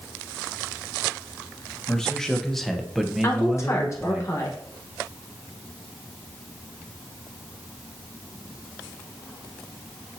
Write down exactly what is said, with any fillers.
Mercer shook his head, but made Apple no other tart reply. Or pie?